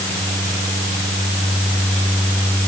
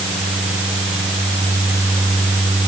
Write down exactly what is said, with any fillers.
(no speech)